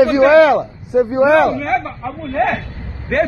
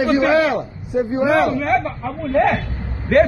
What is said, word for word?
Você viu ela? Você viu ela? A mulher...